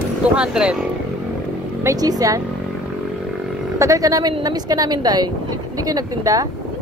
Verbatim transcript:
two hundred. May cheese yan? Tagal ka namin, na-miss ka namin, Day. Hindi kayo nagtinda?